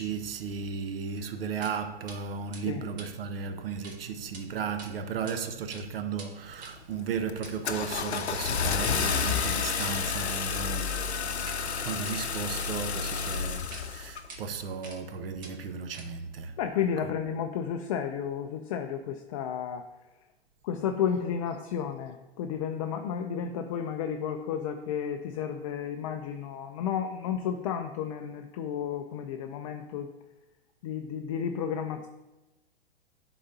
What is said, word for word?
esercizi su delle app, un libro per fare alcuni esercizi di pratica, però adesso sto cercando un vero e proprio corso che posso fare a distanza quando mi sposto, così che posso progredire più velocemente. Beh, quindi la prendi molto sul serio, sul serio questa, questa tua inclinazione, poi diventa, ma, diventa poi magari qualcosa che ti serve, immagino, non, ho, non soltanto nel, nel tuo, come dire, momento di, di, di riprogrammazione